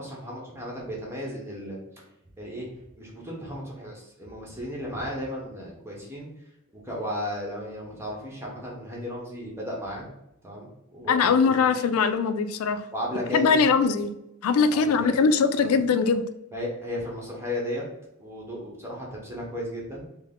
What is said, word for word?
مسرح محمد صبحي عامة بيتميز ال إيه، مش بطولة محمد صبحي بس، الممثلين اللي معاه دايما كويسين. وك... ولو يعني ما تعرفيش عامة هاني رمزي بدأ معاه، تمام. انا اول مره اعرف المعلومه دي بصراحه. وعبلة بحب هاني كامل رمزي. عبله كامل وعبلة عبله كامل شاطره جدا جدا. فهي هي في المسرحية ديت، ودو- وبصراحة تمثيلها كويس جدا.